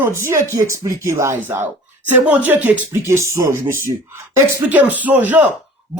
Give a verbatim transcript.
Bon Dieu qui explique ça. C'est bon Dieu qui explique songe, monsieur. Expliquez-moi songe.